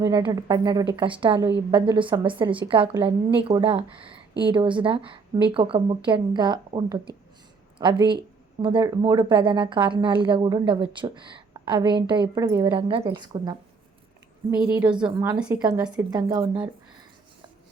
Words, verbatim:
వినటువంటి పడినటువంటి కష్టాలు, ఇబ్బందులు, సమస్యలు, చికాకులన్నీ కూడా ఈ రోజున మీకు ఒక ముఖ్యంగా ఉంటుంది. అవి మొద మూడు ప్రధాన కారణాలుగా కూడా ఉండవచ్చు. అవేంటో ఇప్పుడు వివరంగా తెలుసుకుందాం. మీరు ఈరోజు మానసికంగా సిద్ధంగా ఉన్నారు.